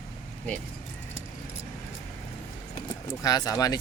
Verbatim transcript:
นี่ลูกค้าสามารถที่